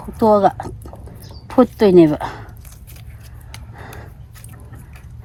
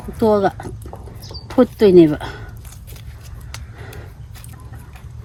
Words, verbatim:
ตัวก็พุดตัวนี่แบบ